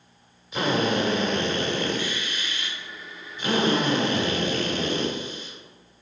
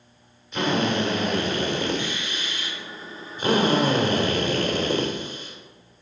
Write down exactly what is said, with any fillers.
(no speech)